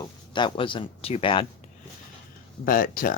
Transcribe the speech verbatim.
that wasn't too bad. But uh,